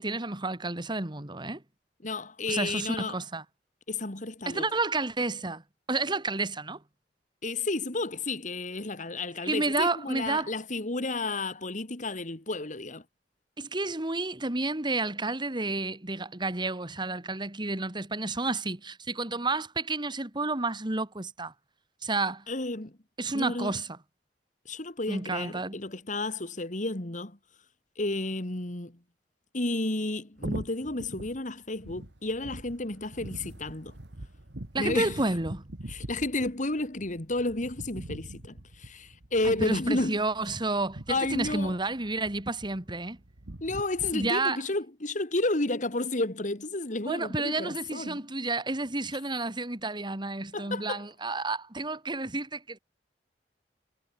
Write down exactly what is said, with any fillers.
tienes la mejor alcaldesa del mundo, ¿eh? No, O sea, eso eh, es no, una no. cosa. Esa mujer está Esta no es la loca. alcaldesa. O sea, es la alcaldesa, ¿no? Eh, sí, supongo que sí, que es la cal- Que me alcaldesa. Sí, es da, como me la, da. la figura política del pueblo, digamos. Es que es muy también de alcalde de, de ga- gallego, o sea, el alcalde aquí del norte de España son así. O sea, y cuanto más pequeño es el pueblo, más loco está. O sea, Eh, es no, una no, cosa. yo no Me podía creer encanta. lo que estaba sucediendo. Eh, y como te digo, me subieron a Facebook y ahora la gente me está felicitando. La gente Me- del pueblo. la gente del pueblo escriben, todos los viejos y me felicitan. Ay, Eh, pero pero es no. precioso. Ya te Ay, tienes que no. mudar y vivir allí para siempre, ¿eh? No, ese es el tema, que Ya. yo no, yo no quiero vivir acá por siempre. Entonces les voy a Bueno, romper pero el ya no es decisión corazón. tuya, es decisión de la nación italiana esto. En plan, ah, ah, tengo que decirte que